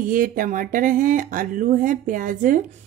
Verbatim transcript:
ये टमाटर है, आलू है, प्याज है,